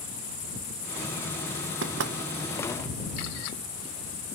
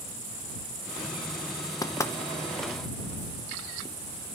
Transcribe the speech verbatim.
(no speech)